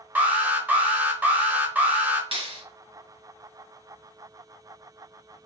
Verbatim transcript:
(no speech)